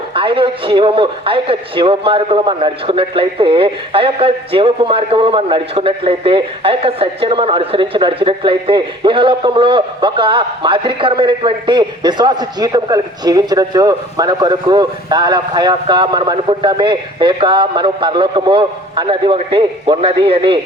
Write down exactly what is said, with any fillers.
ఆయన జీవము ఆ యొక్క జీవ మార్గంలో మనం నడుచుకున్నట్లయితే, ఆ యొక్క జీవపు మార్గంలో మనం నడుచుకున్నట్లయితే, ఆ యొక్క సత్యాన్ని మనం అనుసరించి నడిచినట్లయితే ఇహలోకంలో ఒక మాదిరికరమైనటువంటి విశ్వాస జీవితం కలిగి జీవించవచ్చు. మన కొరకు ఆ యొక్క మనం అనుకుంటామే ఈ యొక్క మనం పరలోకము అన్నది ఒకటి ఉన్నది అని,